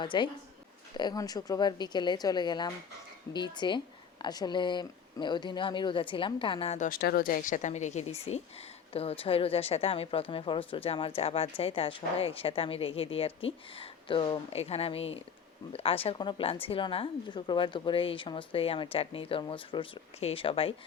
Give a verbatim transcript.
যায়। তো এখন শুক্রবার বিকেলে চলে গেলাম বিচে। আসলে ওই দিনও আমি রোজা ছিলাম, টানা দশটা রোজা একসাথে আমি রেখে দিছি। তো ছয় রোজার সাথে আমি প্রথমে ফরজ রোজা আমার যা বাদ যায় তার সহ একসাথে আমি রেখে দিই আর কি। তো এখানে আমি আসার কোনো প্ল্যান ছিল না, শুক্রবার দুপুরে এই সমস্ত এই আমের চাটনি তরমুজ ফ্রুটস খেয়ে সবাই